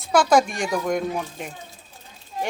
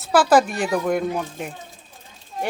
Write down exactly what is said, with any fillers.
তেজপাতা দিয়ে দেবো এর মধ্যে।